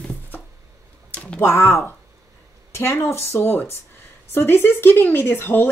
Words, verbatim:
Wow. Ten of Swords. So this is giving me this whole